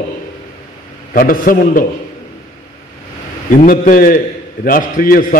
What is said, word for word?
തടസ്സമുണ്ടോ? ഇന്നത്തെ രാഷ്ട്രീയ